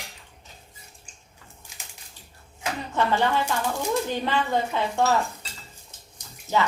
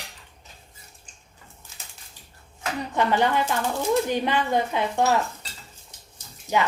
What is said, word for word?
ทำมาเล่าให้ฟังว่าอู้ดีมากเลยใครก็อยาก